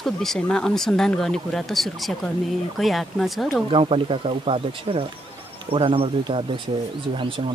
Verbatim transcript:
को विषयमा अनुसन्धान गर्ने कुरा त सुरक्षाकर्मीकै हातमा छ र गाउँपालिकाका उपाध्यक्ष र वडा नम्बर दुईका अध्यक्षज्यू हामीसँग